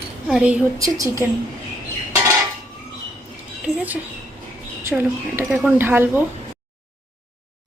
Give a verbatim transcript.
আর এই হচ্ছে চিকেন। ঠিক আছে, চলো এটাকে এখন ঢালবো।